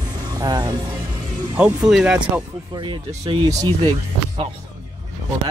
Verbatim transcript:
Um, hopefully that's helpful for you, just so you see the, oh, well that